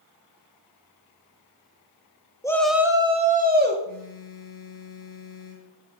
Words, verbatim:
Woo!